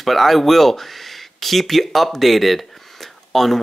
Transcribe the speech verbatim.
But I will keep you updated on